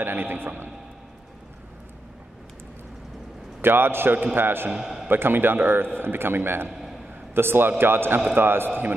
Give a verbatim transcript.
anything from them. God showed compassion by coming down to earth and becoming man. This allowed God to empathize with the human